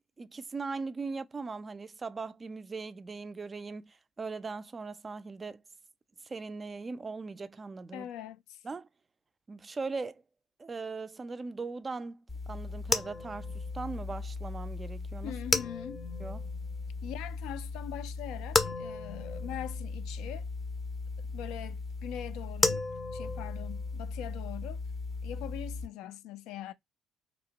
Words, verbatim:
İkisini aynı gün yapamam. Hani sabah bir müzeye gideyim, göreyim, öğleden sonra sahilde s- serinleyeyim olmayacak anladığım Evet. kadarıyla. Şöyle e, sanırım doğudan anladığım kadarıyla Tarsus'tan mı başlamam gerekiyor? Hı Nasıl hı. gerekiyor? Yani Tarsus'tan başlayarak e, Mersin içi böyle güneye doğru şey pardon batıya doğru yapabilirsiniz aslında seyahat.